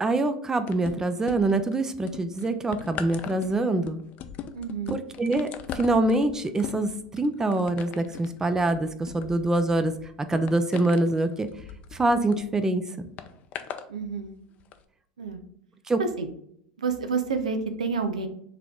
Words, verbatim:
Aí eu acabo me atrasando, né, tudo isso pra te dizer que eu acabo me atrasando, Uhum. porque finalmente essas trinta horas, né, que são espalhadas, que eu só dou duas horas a cada duas semanas, não sei o quê, fazem diferença. Uhum. É. Que eu Assim, você você vê que tem alguém